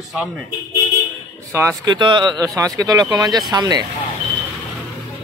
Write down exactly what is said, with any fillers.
সামনে সংস্কৃত সংস্কৃত লোকমঞ্চের সামনে।